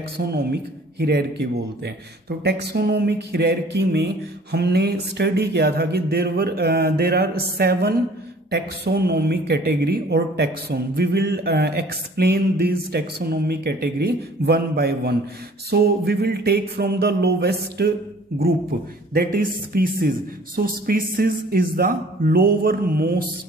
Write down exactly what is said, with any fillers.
Taxonomic hierarchy बोलते हैं। तो टैक्सोनोमिक हायरार्की में हमने स्टडी किया था कि there were there are seven taxonomic category or taxon. We will uh, explain these taxonomic category one by one. So we will take from the lowest group, that is species. So species is the lowermost